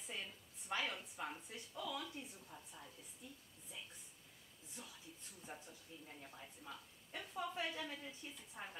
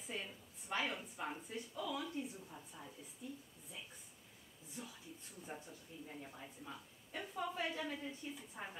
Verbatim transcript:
zweiundzwanzig und die Superzahl ist die sechs. So, die Zusatzlotterien werden ja bereits immer im Vorfeld ermittelt. Hier ist die Zahl